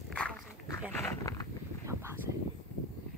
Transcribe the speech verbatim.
跑水，变成要跑水。